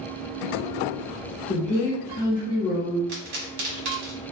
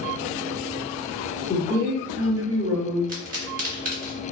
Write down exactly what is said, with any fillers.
The big country road